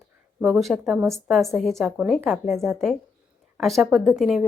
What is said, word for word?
बघू शकता मस्त असं हे चाकूने कापल्या जाते। अशा पद्धतीने